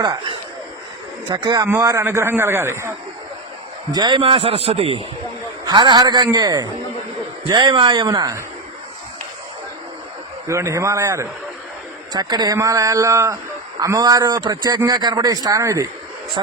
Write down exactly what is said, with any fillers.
చక్కగా అమ్మవారి అనుగ్రహం కలగాలి. జై మా సరస్వతి, హర హర గంగే, జై మా యమున. ఇదిగోండి హిమాలయాలు, చక్కటి హిమాలయాల్లో అమ్మవారు ప్రత్యేకంగా కనపడే స్థానం ఇది.